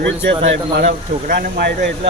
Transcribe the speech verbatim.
સાહેબ મારા છોકરાને માર્યો એટલે